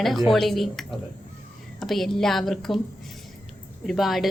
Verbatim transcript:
Holy week. അപ്പോൾ എല്ലാവർക്കും ഒരുപാട്